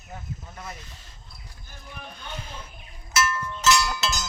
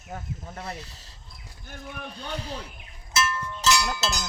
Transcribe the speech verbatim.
ঘন্টা বাজে